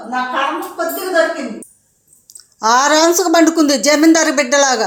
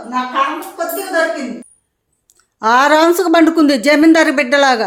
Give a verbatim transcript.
నా కర్మ కొద్దిగా దొరికింది. ఆరు అంశకు పండుకుంది జమీందారు బిడ్డలాగా.